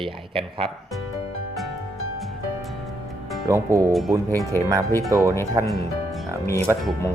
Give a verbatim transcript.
ขยายกันครับหลวงปู่บุญเพ็งเขมาภิโตนี่ท่านมีวัตถุมง